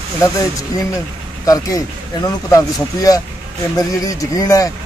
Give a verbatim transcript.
इन्हां ते यकीन करके इन्हां नूं प्रधानगी सौंपी है। ते मेरी जिहड़ी यकीन है